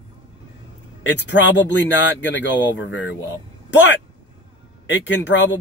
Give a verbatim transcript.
it's probably not going to go over very well. But it can probably